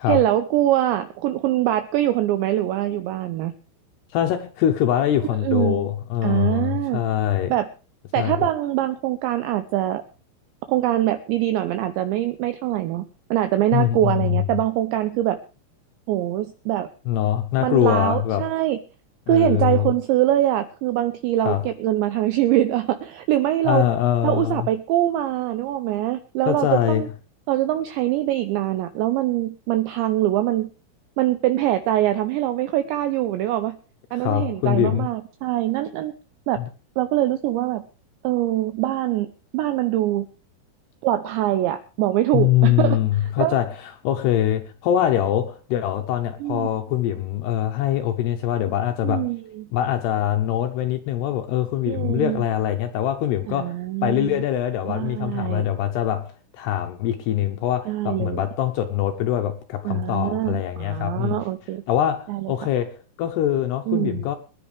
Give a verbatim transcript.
เห็นแล้วครับกลัวคุณคุณบาสก็อยู่คอนโดไหมหรือว่าอยู่บ้านนะใช่ใช่คือคือบ้านเราอยู่คอนโดอืมเอออ่าใช่แบบแต่ใช่ถ้าบางบางโครงการอาจจะโครงการแบบดีๆหน่อยมันอาจจะไม่ไม่เท่าไหร่เนาะมันอาจจะไม่อืน่ากลัวอะไรมอืมเงี้ยแต่บางโครงการคือแบบโหแบบเนาะน่ากลัวมันล้าวแบบใช่เออคือเห็นใจคนซื้อเลยอะคือบางทีเราเก็บเงิครับนมาทั้งชีวิตอะหรือไม่เออเราเออเราอุตส่าห์ไปกู้มานึกออกไหมแล้วเข้าใจเราจะต้องเราจะต้องใช้หนี้ไปอีกนานอะแล้วมันมันพังหรือว่ามันมันเป็นแผลใจอะทำให้เราไม่ค่อยกล้าอยู่นึกออกปะ อันคนั้นรับเห็นใจคุณบิมมากๆใช่นั่นนั่นแบบเราก็เลยรู้สึกว่าแบบเออบ้านบ้านมันดูปลอดภัยอ่ะบอกไม่ถูอืก ม เข้าใจแล้วโอเคเพราะว่าเดี๋ยวเดี๋ยวตอนเนี้ยพออืมคุณบิมเอ่อให้โอปิเนียนใช่ป่ะเดี๋ยวบ้านอาจจะอืแบบบ้ามนอาจจะโน้ตไว้นิดนึงว่าแบบเออคุณอืบิมเลือกอะไรอะมไรเงี้ยแต่ว่าคุณบิมอ่ก็ไปาเรื่อยๆได้เลยแล้วเดี๋ยวได้บ้านมีคำถามอะไรเดี๋ยวบ้านจะแบบถามอีกทีนึงเพราะว่าได้แบบเหมือนบ้านเลยต้องจดโน้ตไปด้วยแบบกับอ่าคำตอบอะไรอย่างอ่าเงี้ยครับอืมโอเคแต่ว่าได้เลโอเคยค่ะก็คือเนาะอืมคุณบิมก็